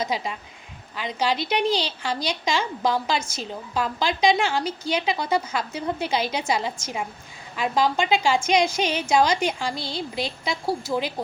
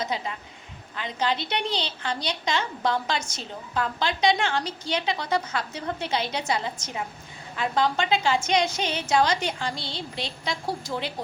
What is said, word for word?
কথাটা। আর গাড়িটা নিয়ে আমি একটা বাম্পার ছিল, বাম্পারটা না আমি কী একটা কথা ভাবতে ভাবতে গাড়িটা চালাচ্ছিলাম, আর বাম্পারটা কাছে এসে যাওয়াতে আমি ব্রেকটা খুব জোরে